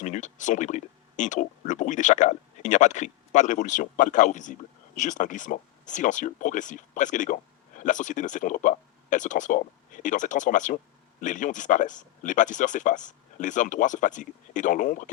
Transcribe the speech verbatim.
minutes, sombre hybride. Intro, le bruit des chacals. Il n'y a pas de cri, pas de révolution, pas de chaos visible. Juste un glissement, silencieux, progressif, presque élégant. La société ne s'effondre pas, elle se transforme. Et dans cette transformation, les lions disparaissent, les bâtisseurs s'effacent, les hommes droits se fatiguent, et dans l'ombre,